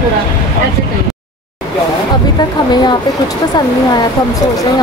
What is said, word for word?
पूरा ऐसे कहीं। अभी तक हमें यहाँ पे कुछ पसंद नहीं आया तो हम सोच रहे हैं